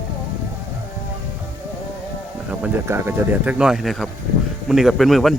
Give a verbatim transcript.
นะครับบรรยากาศก็จะแดดเล็กน้อยนะครับมื้อนี้ก็เป็นมื้อวัน